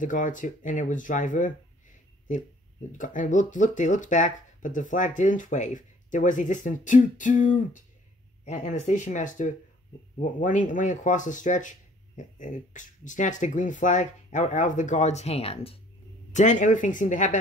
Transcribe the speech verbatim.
the guards, who, and it was Driver. They and looked, looked, they looked back, but the flag didn't wave. There was a distant toot toot, and, and the station master, running, running across the stretch, uh, snatched the green flag out, out of the guard's hand. Then everything seemed to happen